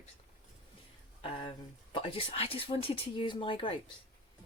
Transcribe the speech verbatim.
Um, but I just I just wanted to use my grapes.